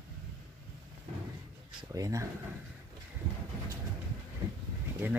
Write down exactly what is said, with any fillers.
So ayan na. Ayan na.